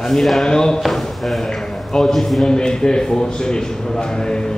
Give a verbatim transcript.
A Milano eh, oggi finalmente forse riesce a trovare